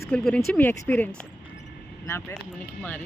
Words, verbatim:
School గురించి మీ experience. నా పేరు మునికుమారి.